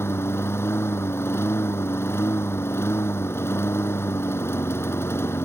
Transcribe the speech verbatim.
(no speech)